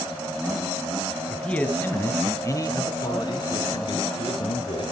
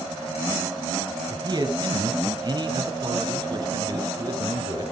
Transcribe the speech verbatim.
If he has eminence in any other qualities which conduce to his own good,